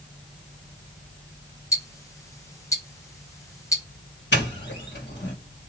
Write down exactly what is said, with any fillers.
(no speech)